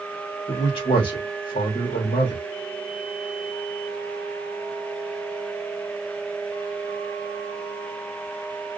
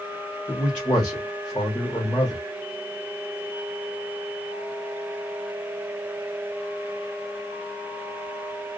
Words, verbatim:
But which was it, father or mother?